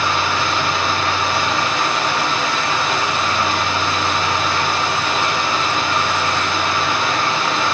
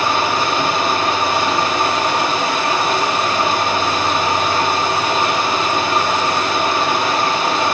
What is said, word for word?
(no speech)